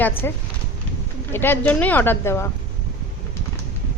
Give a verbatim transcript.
আছে, এটার জন্যই অর্ডার দেওয়া।